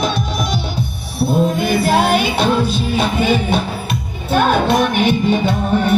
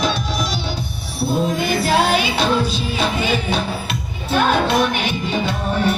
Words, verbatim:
ভরে যায় খুশিতে জাগনে হৃদয়।